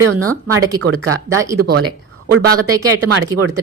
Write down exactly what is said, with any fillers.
ഒന്ന് മടക്കി കൊടുക്കുക. ദാ ഇതുപോലെ ഉൾഭാഗത്തേക്കായിട്ട് മടക്കി കൊടുത്തിട്ട്